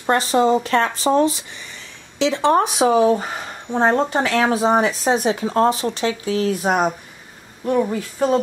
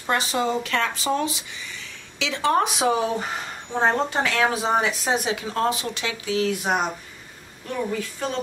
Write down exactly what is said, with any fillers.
espresso capsules. It also, when I looked on Amazon, it says it can also take these uh, little refillable